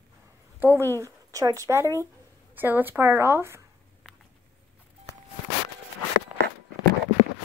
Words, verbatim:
fully charged battery. So let's power it off.